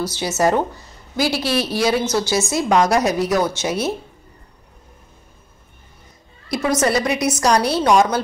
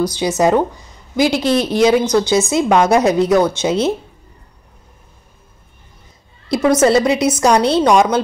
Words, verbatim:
Use చేశారు. వీటికి ear rings వచ్చేసి బాగా హెవీగా వచ్చాయి. ఇప్పుడు సెలబ్రిటీస్ కానీ నార్మల్